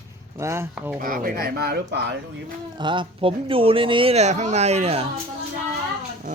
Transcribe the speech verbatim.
นะโอ้โหไปไหนมาหรือเปล่าตรงนี้อ่ะผมอยู่ในนี้แหละข้างในเนี่ย